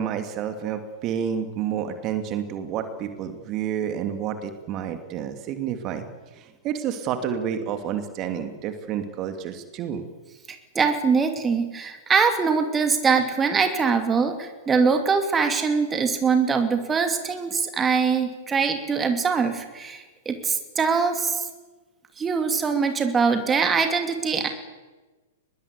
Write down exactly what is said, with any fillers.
myself, you know, paying more attention to what people wear and what it might uh, signify. It's a subtle way of understanding different cultures too. Definitely. I've noticed that when I travel, the local fashion is one of the first things I try to observe. It tells you so much about their identity